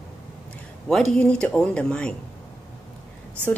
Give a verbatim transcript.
Why do you need to own the mind? So